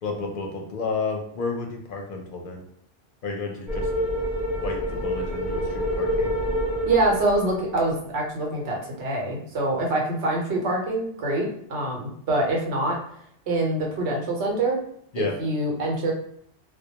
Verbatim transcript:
blah blah blah blah blah. Where would you park until then? Are you going to just bite the bullet and do street parking? Yeah, so I was looking. I was actually looking at that today. So if I can find street parking, great. Um, but if not, in the Prudential Center, yeah. if you enter